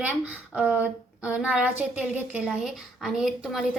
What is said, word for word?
gram नारळाचे तेल घेतलेलं आहे आणि तुम्हाला इथं